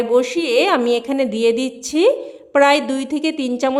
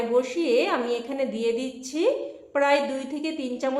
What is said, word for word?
বসিয়ে আমি এখানে দিয়ে দিচ্ছি প্রায় দুই থেকে তিন চামচ